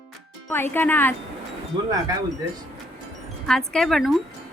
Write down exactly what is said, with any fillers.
ऐका ना, बोल ना, काय बोलतेस? आज काय बनवू?